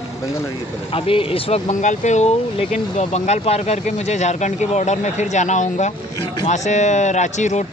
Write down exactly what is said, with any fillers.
बंगाल अभी इस वक्त बंगाल पे हूँ, लेकिन बंगाल पार करके मुझे झारखंड के बॉर्डर में फिर जाना होगा। वहाँ से रांची रोड